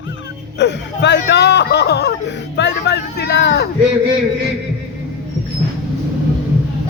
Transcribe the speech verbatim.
Paldo! Paldo, paldo sila! Game, game, game!